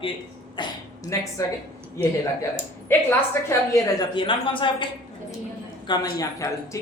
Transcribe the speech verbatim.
कि नेक्स्ट आगे ये हेला ख्याल है। एक लास्ट ख्याल ये रह जाती है, नाम कौन सा है आपके? कन्हैया ख्याल।